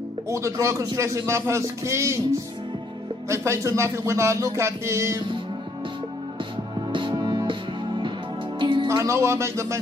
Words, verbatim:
All the drunkards dressing up as kings. They pay to nothing when I look at him. I know I make the